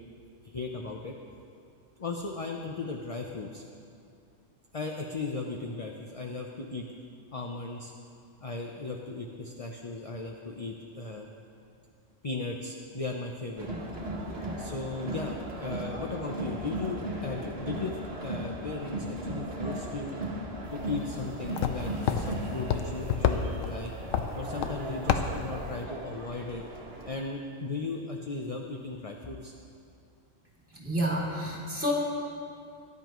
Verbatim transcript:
hate about it. Also, I am into the dry fruits. I actually love eating dry fruits. I love to eat almonds. I love to eat pistachios. I love to eat uh, peanuts. They are my favorite. So yeah, uh, what about you? Did you uh, did your uh, parents actually force you to eat something like some food which you don't like, or sometimes you just cannot try to avoid it? And do you actually love eating dry fruits? Yeah. So